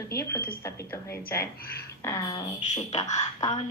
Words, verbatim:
দিয়ে প্রতিস্থাপিত হয়ে যায় সেটা। তাহলে